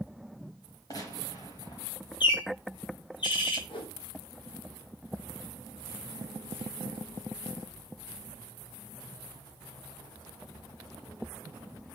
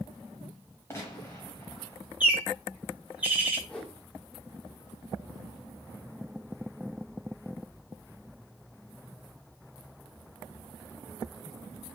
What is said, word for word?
(no speech)